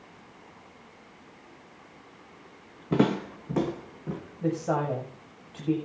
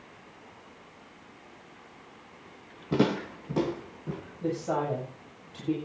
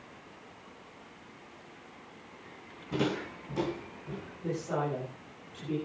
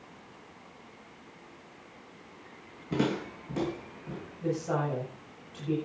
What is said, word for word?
Desire to be